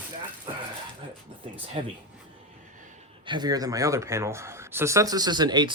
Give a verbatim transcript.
The thing's heavy. Heavier than my other panel. So since this is an eight